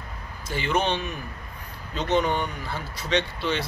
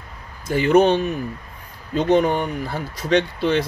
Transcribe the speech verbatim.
네, 요런 요거는 한 구백 도에서